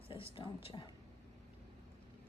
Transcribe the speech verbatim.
Says, don't you?